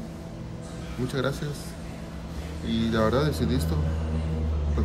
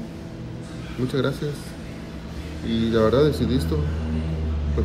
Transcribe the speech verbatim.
Muchas gracias. Y la verdad, decir listo.